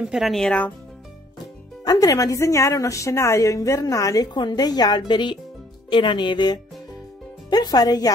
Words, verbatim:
tempera nera. Andremo a disegnare uno scenario invernale con degli alberi e la neve. Per fare gli